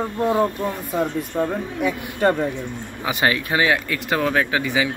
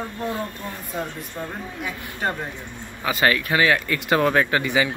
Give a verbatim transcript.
রকম সার্ভিস পাবেন একটা ব্যাগের মধ্যে। আচ্ছা, এখানে এক্সট্রা ভাবে একটা ডিজাইন